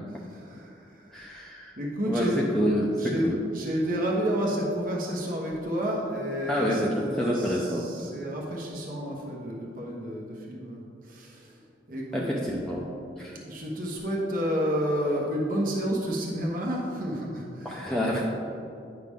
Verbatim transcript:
Écoute, ouais, c'est cool. J'ai été ravi d'avoir cette conversation avec toi. Et ah oui, c'est très intéressant. C'est rafraîchissant en fait, de, de parler de, de films. Écoute, effectivement. Je te souhaite euh, une bonne séance de cinéma.